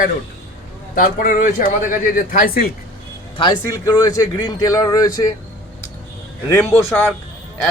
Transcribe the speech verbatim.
Parrot. তারপরে রয়েছে আমাদের কাছে যে থাই সিল্ক, থাই সিল্ক রয়েছে, গ্রিন টেলর রয়েছে, রেমবো শার্ক,